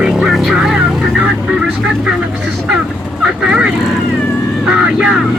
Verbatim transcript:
Your child cannot be respectful of, of authority. Uh, yeah.